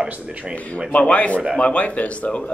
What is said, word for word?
Obviously, the training you went through my wife, before that. My wife is, though.